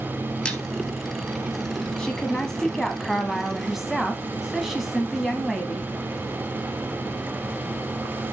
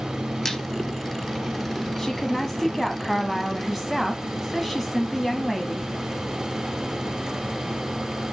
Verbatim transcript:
She could not seek out Carlyle herself, so she sent the young lady.